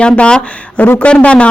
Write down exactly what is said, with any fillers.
ਦਾ ਰੁਕਣ ਦਾ